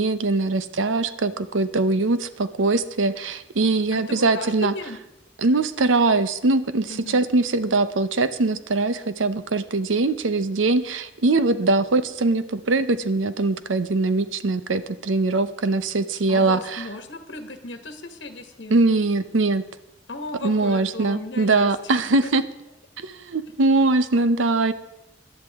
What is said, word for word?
медленно, растяжка, какой-то уют, спокойствие. И я Это обязательно, упражнение? ну, стараюсь, ну, х сейчас не всегда получается, но стараюсь хотя бы каждый день, через день. И вот да, хочется мне попрыгать, у меня там такая динамичная какая-то тренировка на все А у тело. вас можно прыгать? Нету соседей снизу? Нет, нет, О, э, какое можно, здорово, у меня да. есть. Можно, да.